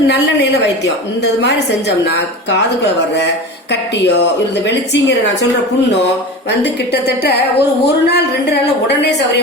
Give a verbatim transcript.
நல்லெண்ணெயில வைத்தியம் இந்த மாதிரி செஞ்சோம்னா காதுக்குள்ள வர்ற கட்டியோ இந்த வெளிச்சிங்கிற நான் சொல்ற புண்ணோ வந்து கிட்டத்தட்ட ஒரு ஒரு நாள் ரெண்டு நாள்ல உடனே சௌரியம்